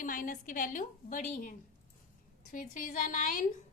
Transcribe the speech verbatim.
Minus की value बड़ी है। थ्री थ्री ज़ा नाइन,